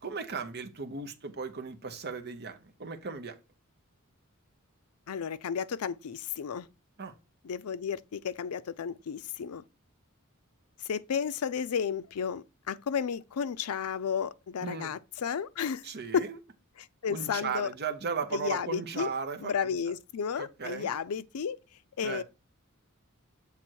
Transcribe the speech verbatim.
Come cambia il tuo gusto poi con il passare degli anni? Com'è cambiato? Allora, è cambiato tantissimo. Ah, Devo dirti che è cambiato tantissimo. Se penso ad esempio a come mi conciavo da mh, ragazza, sì. Conciare, pensando già già la agli parola abiti, conciare fa pensare bravissimo, agli okay, abiti, e eh.